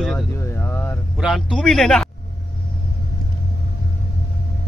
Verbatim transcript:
यार, पुरान तू भी लेना।